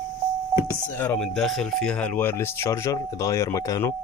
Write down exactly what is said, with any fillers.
السيارة من داخل فيها الوايرلس شارجر اتغير مكانه.